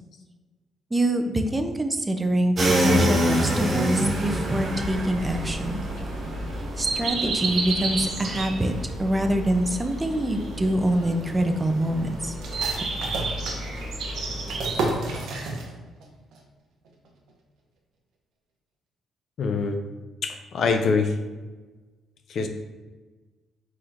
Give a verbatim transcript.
You begin considering potential customers before taking action. Strategy becomes a habit rather than something you do only in critical moments. Hmm, I agree. Because